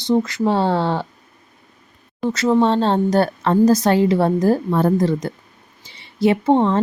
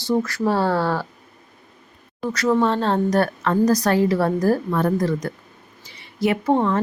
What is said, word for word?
சூக்ஷ்ம சூக்ஷ்மமான அந்த அந்த சைடு வந்து மறந்துடுது. எப்போ ஆண்